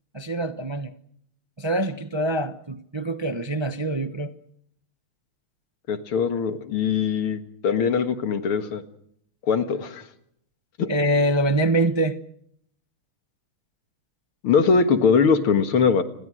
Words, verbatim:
Así era el tamaño. O sea, era chiquito, era, pues, yo creo que recién nacido, yo creo. Cachorro. Y también algo que me interesa. ¿Cuánto? Eh, lo vendía en veinte. No sé de cocodrilos, pero me suena